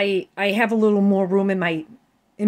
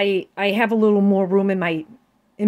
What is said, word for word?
I, I have a little more room in my, in